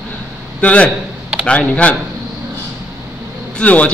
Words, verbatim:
对不对？来，你看，自我